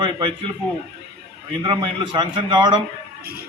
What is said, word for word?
పైచిలుపు ఇందిరమ్మ ఇండ్లు శాంక్షన్ కావడం,